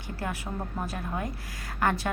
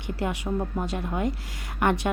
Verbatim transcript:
খেতে অসম্ভব মজার হয়। আর